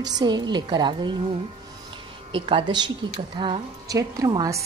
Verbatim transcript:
से लेकर आ गई हूँ एकादशी की कथा। चैत्र मास